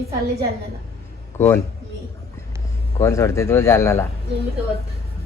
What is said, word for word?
चालले जालन्याला. कोण कोण सोडते तुला जालन्याला? मम्मी सोबत.